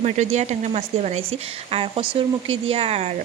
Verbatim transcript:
tomato দিয়া টেংরা মাছ দিয়া বানাইছি আর কচুর মুখি দিয়া আর